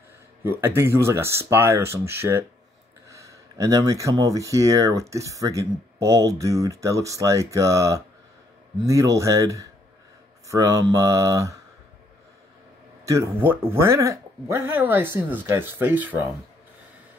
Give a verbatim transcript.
I think he was like a spy or some shit. And then we come over here with this friggin' bald dude that looks like uh, Needlehead from... Uh, dude, what? Where, where have I seen this guy's face from?